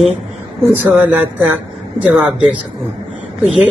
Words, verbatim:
उन सवालात का जवाब दे सकूं। तो ये